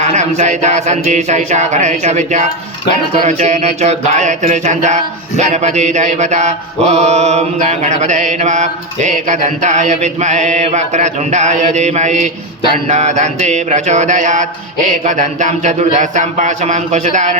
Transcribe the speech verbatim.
ज्ञानं सहिता सन्ति सैषा गणेश विद्या गणकुरचेन च गायत्री छन्दा गणपति दैवता ओम गणपतये नमः एकदन्ताय विद्महे वक्रतुण्डाय धीमहि तन्नो दन्ती प्रचोदयात् एकदन्तं चतुर्दशं पाशमं कुशधारणं